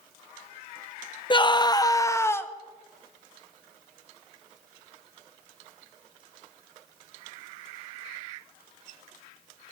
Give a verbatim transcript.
(no speech)